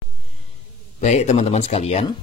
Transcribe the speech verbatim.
Baik teman-teman sekalian,